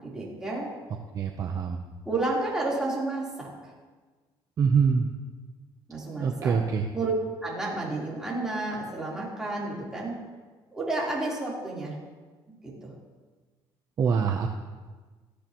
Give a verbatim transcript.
Ide kan. Oke, paham. Pulang kan harus langsung masak. Mhm. Langsung Oke masak, oke. ngurus anak, mandiin anak, setelah makan gitu kan, udah habis waktunya, gitu. Wah, ak